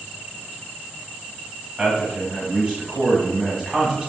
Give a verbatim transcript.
After it had reached the core of the man's consciousness,